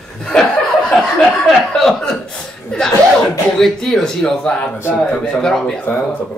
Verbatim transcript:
Dai, un pochettino sì lo faccio, dai, però